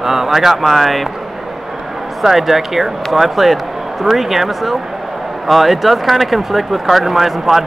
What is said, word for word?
Um, I got my side deck here, so I played three Gamecill. Uh, it does kind of conflict with Cardamyzin Pod